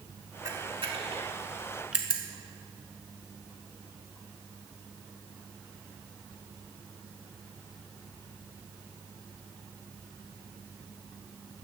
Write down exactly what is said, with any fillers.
(no speech)